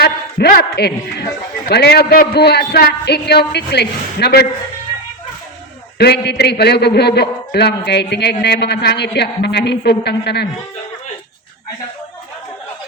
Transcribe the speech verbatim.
at drop in. Palayo guguha sa inyong necklace. Number twenty-three. Palayo gugubo lang kay tingig na yung mga sangit ya, mga hipog tang tanan.